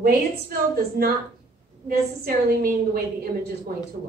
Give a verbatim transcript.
The way it's filled does not necessarily mean the way the image is going to look.